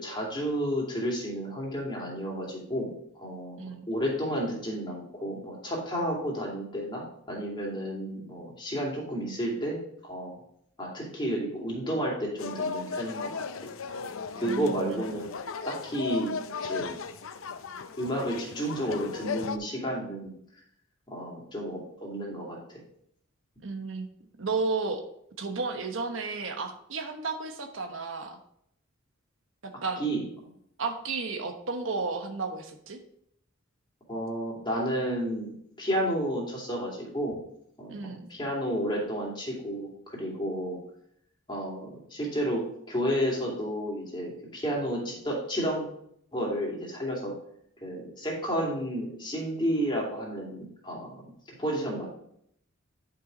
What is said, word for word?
자주 들을 수 있는 환경이 아니어 가지고 어 음. 오랫동안 듣지는 않고 뭐 차 타고 다닐 때나 아니면은 뭐 시간 쪼끔 있을 때 어 아 특히 운동할 때 좀 듣는 편인 것 같아요. 그거 말고는 딱히 이제 음악을 집중적으로 듣는 시간은 어 좀 없 없는 것 같아. 음. 너 저번 예전에 악기 한다고 했었잖아. 약간 악기 악기 어떤 거 한다고 했었지? 어 나는 피아노 쳤어 가지고 어 음. 피아노 오랫동안 치고 그리고 어 실제로 교회에서도 이제 그 피아노 치던 치던 거를 이제 살려서 그 세컨 신디라고 하는 어 그 포지션만